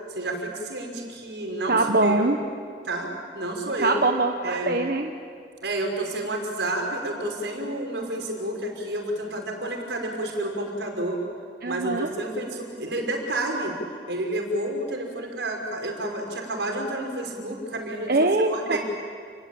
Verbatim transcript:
Você já fica ciente que não tá sou bom. eu, tá? Não sou tá eu. Tá bom, bom é, saber, né? É, eu tô sem o WhatsApp, eu tô sem o meu Facebook aqui, eu vou tentar até conectar depois pelo computador, uhum. mas eu tô sem o Facebook. Detalhe, ele levou o telefone, eu tava, tinha acabado de entrar no Facebook, caminho no Facebook.